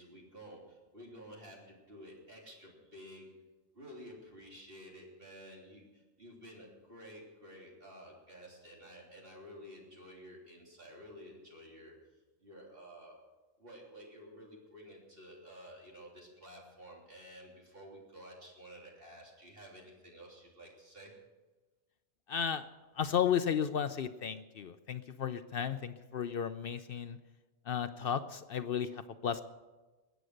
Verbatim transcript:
We gon' we gonna have to do it extra big. Really appreciate it, man. You you've been a great, great uh, guest, and I and I really enjoy your insight. Really enjoy your your uh what what you're really bringing to uh you know this platform. And before we go, I just wanted to ask, do you have anything else you'd like to say? Uh, as always, I just want to say thank you. Thank you for your time. Thank you for your amazing uh, talks. I really have a blast